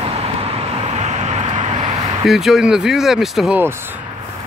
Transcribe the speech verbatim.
You enjoying the view there, Mister Horse?